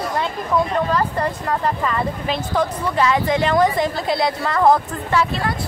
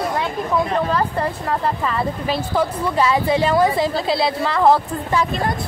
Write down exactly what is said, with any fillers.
Né, que compram bastante no atacado, que vem de todos os lugares. Ele é um exemplo que ele é de Marrocos e está aqui na